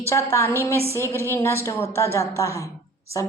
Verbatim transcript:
खींचातानी में शीघ्र ही नष्ट होता जाता है।